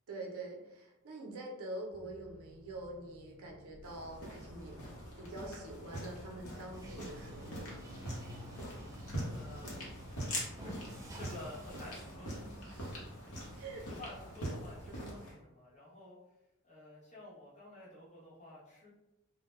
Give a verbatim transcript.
对对，那你在德国有没有你感觉到就是你比较喜欢的他们当地的食物？呃，这个很难说。这话说的话就是说什么？然后呃，像我刚来德国的话，吃